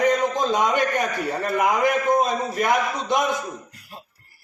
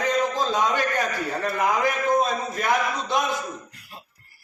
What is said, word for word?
એ લોકો લાવે ક્યાંથી અને લાવે તો એનું વ્યાજનું દર શું?